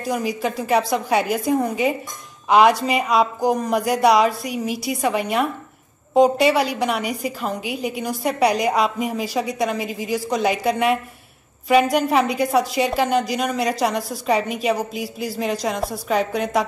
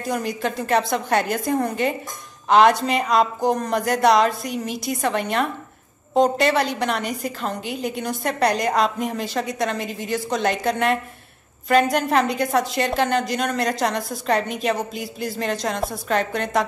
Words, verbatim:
और उम्मीद करती हूँ कि आप सब खैरियत से होंगे। आज मैं आपको मज़ेदार सी मीठी सवैयाँ पोटे वाली बनाने सिखाऊंगी, लेकिन उससे पहले आपने हमेशा की तरह मेरी वीडियोस को लाइक करना है, फ्रेंड्स एंड फैमिली के साथ शेयर करना है, और जिन्होंने मेरा चैनल सब्सक्राइब नहीं किया वो प्लीज़ प्लीज़ मेरा चैनल सब्सक्राइब करें ताकि